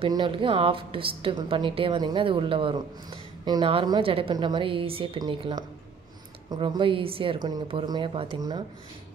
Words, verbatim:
பின்னலுக்கும் of twist பண்ணிட்டே வந்தீங்கன்னா அது உள்ள வரும் நீங்க நார்மலா ஜடை பின்னுற மாதிரி ஈஸியா பின்னிக்கலாம் ரொம்ப ஈஸியா இருக்கும் நீங்க பொறுமையா பாத்தீங்கன்னா